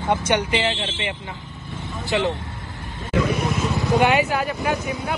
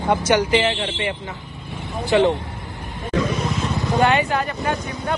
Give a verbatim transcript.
अब चलते हैं घर पे अपना, चलो। तो गाइस आज अपना जिम ना